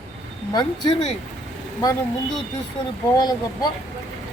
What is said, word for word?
మంచిని మనం ముందుకు తీసుకొని పోవాలి తప్ప